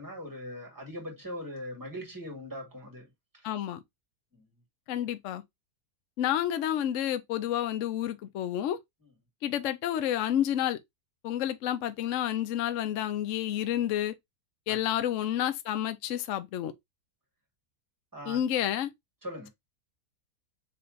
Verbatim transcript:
ஆனா ஒரு அதிகபட்ச ஒரு மகிழ்ச்சிய உண்டாக்கும் அது. ஆமா. ம். கண்டிப்பா. நாங்க தான் வந்து பொதுவா வந்து ஊருக்கு போவோம். ம். கிட்டத்தட்ட ஒரு அஞ்சு நாள். பொங்கலுக்குலாம் பார்த்தீங்கன்னா, அஞ்சு நாள் வந்து அங்கேயே இருந்து, அடடா! எல்லாரும் ஒண்ணா சமைச்சு சாப்பிடுவோம். ஆ இங்க சொல்லுங்க.